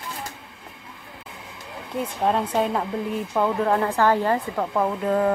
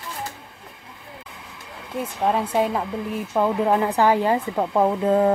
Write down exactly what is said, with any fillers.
Oke, sekarang saya nak beli powder anak saya sebab powder